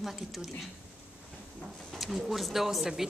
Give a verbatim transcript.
Attitudine. Un curs deosebit.